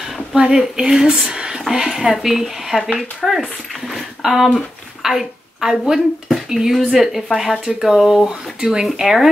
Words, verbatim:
but it is a heavy, heavy purse. Um, I, I wouldn't use it if I had to go doing errands.